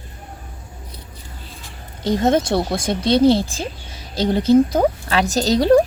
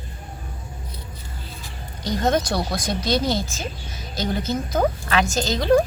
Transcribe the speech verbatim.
এইভাবে চৌকো শেপ দিয়ে নিয়েছি। এগুলো কিন্তু আর যে এগুলো